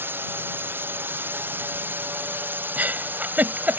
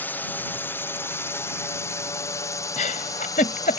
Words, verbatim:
(no speech)